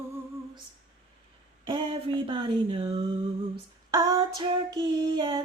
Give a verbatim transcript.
Everybody knows a turkey and